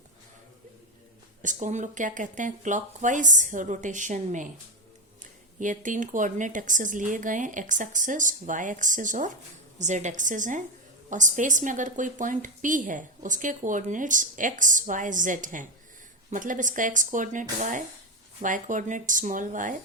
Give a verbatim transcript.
इसको हम लोग क्या कहते हैं, क्लॉकवाइज रोटेशन में ये तीन कोऑर्डिनेट एक्सेस लिए गए हैं, एक्स एक्सेस, वाई एक्सेस और जेड एक्सेस हैं। और स्पेस में अगर कोई पॉइंट P है उसके कोऑर्डिनेट्स एक्स वाई जेड हैं। मतलब इसका x coordinate y, y coordinate small y